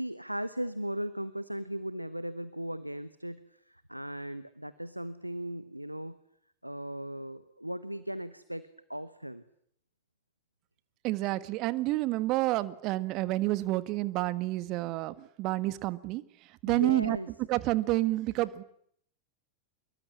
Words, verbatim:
He has his moral compass and he would never ever go against it. And that is something, you know, uh, what we can expect of him. Exactly. And do you remember um, and uh, when he was working in Barney's uh, Barney's company, then he had to Yes. pick up something, pick up